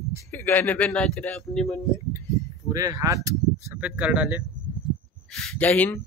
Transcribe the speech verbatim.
गाने पे नाच रहे अपनी मन में, पूरे हाथ सफेद कर डाले। जय हिंद।